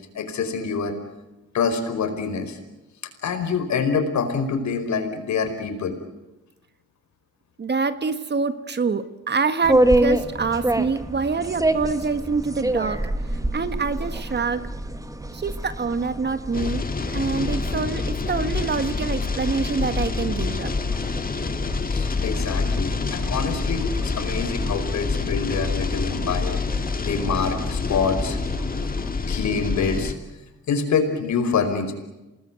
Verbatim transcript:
accessing your trustworthiness, and you end up talking to them like they are people. That is so true. I had Putting guest ask me, track Why are you six apologizing to the dog? zero. And I just shrug. He's the owner, not me. And it's, all, it's the only logical explanation that I can think of. Exactly. And honestly, it's amazing how pets build their little empire. They mark spots, clean beds, inspect new furniture,